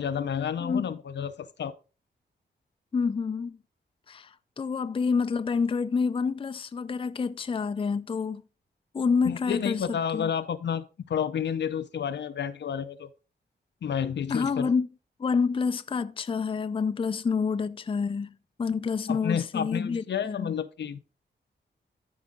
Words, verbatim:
ज़्यादा महँगा ना हो हुँ। ना बहुत ज़्यादा सस्ता हो। हुँ, हुँ। तो अभी मतलब एंड्रॉयड में वन प्लस वगैरह के अच्छे आ रहे हैं, तो उनमें मुझे ट्राई कर नहीं पता, सकती अगर हूँ। आप अपना थोड़ा ओपिनियन दे दो उसके बारे में, ब्रांड के बारे में, तो मैं फिर चूज हाँ, करूँ। वन वन प्लस का अच्छा है, वन प्लस नोड अच्छा है, वन प्लस नोड आपने सी आपने यूज भी किया है अच्छा या है। मतलब कि